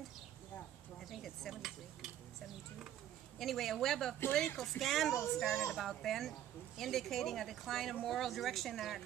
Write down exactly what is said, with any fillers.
I think it's seventy-three, seventy-two. Anyway, a web of political scandals started about then, indicating a decline of moral direction in our